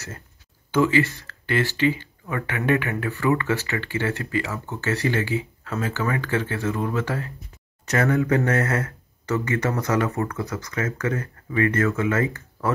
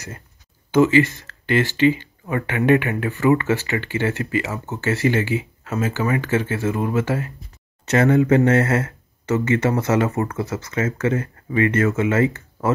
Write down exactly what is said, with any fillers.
से। तो इस टेस्टी और ठंडे ठंडे फ्रूट कस्टर्ड की रेसिपी आपको कैसी लगी हमें कमेंट करके ज़रूर बताएं। चैनल पर नए हैं तो गीता मसाला फूड को सब्सक्राइब करें, वीडियो को लाइक और